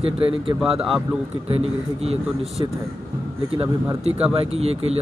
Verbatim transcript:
के ट्रेनिंग के बाद आप लोगों की ट्रेनिंग रहेगी, ये तो निश्चित है। लेकिन अभी भर्ती कब आएगी ये के लिए